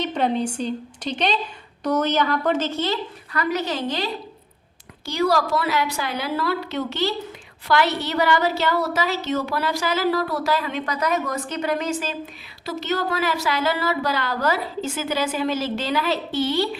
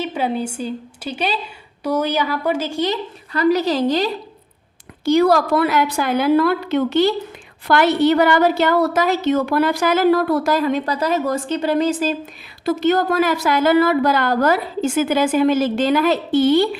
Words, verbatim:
प्रमेय से। ठीक है, तो यहाँ पर देखिए हम लिखेंगे क्यू अपॉन एप्सिलॉन नॉट, क्योंकि फाई ई बराबर क्या होता है, क्यू अपॉन एप्सिलॉन नॉट होता है, हमें पता है गॉस की प्रमेय से। तो क्यू अपॉन एप्सिलॉन नॉट बराबर इसी तरह से हमें लिख देना है ई